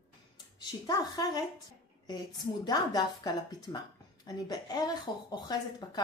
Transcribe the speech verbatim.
שיטה אחרת צמודה דווקא לפטמה. אני בערך אוחזת בקו